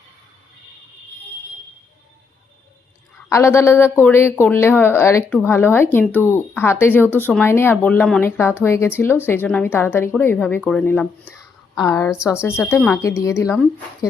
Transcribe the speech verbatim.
আলাদা আলাদা করে করলে আর একটু ভালো হয়, কিন্তু হাতে যেহেতু সময় নেই আর বললাম অনেক রাত হয়ে গেছিলো, সেই জন্য আমি তাড়াতাড়ি করে এইভাবেই করে নিলাম। আর সসের সাথে মাকে দিয়ে দিলাম।